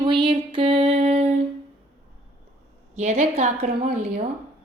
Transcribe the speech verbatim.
உயிர்க்கு எதை காக்கிறோமோ இல்லையோ